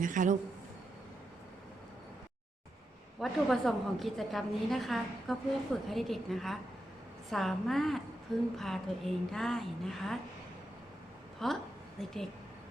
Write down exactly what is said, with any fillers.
นะคะลูกวัตถุประสงค์ของกิจกรรมนี้นะคะก็เพื่อฝึกให้เด็กๆนะคะสามารถพึ่งพาตัวเองได้นะคะเพราะเด็กๆ